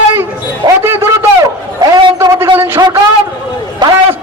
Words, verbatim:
অতি দ্রুত এই অন্তর্বর্তীকালীন সরকার তারা